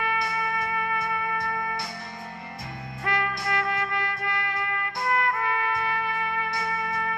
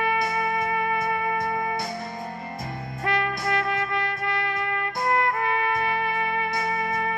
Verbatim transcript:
(no speech)